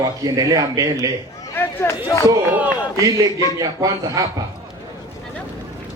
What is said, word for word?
wakiendelea mbele. So ile game ya kwanza hapa